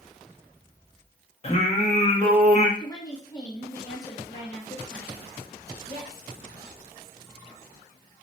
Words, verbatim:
Boom. When he's clean, he answered the right now this time. Yes.